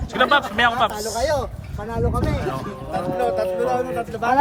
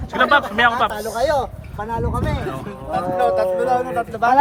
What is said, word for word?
Sige na, Paps. Sumaya ko, Paps. Talo kayo. Panalo kami. Tatlo, tatlo lang, tatlo ba?